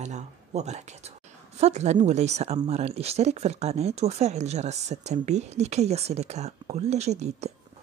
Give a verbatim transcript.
وبركاته. فضلا وليس أمرا، اشترك في القناة وفعل جرس التنبيه لكي يصلك كل جديد.